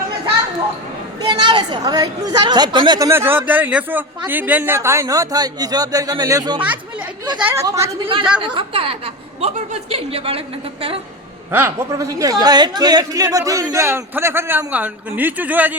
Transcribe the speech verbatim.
સાહેબ તમે તમે જવાબદારી લેશો એ બેન ને કાઈ ન થાય એ જવાબદારી તમે લેશો. પાંચ મિનિટ એટલું જાય પાંચ મિનિટ જાવ ધક્કા હતા બપોર પછી કેમ ગયા બાળકને ધક્કા. હા બપોર પછી ક્યાં ગયા એટલી એટલી બધી ખરેખર આમ નીચું જોયા